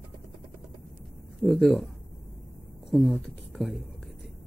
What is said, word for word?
それではこの後機械を